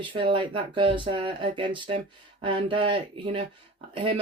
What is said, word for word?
feel like that goes uh, against him, and uh, you know, him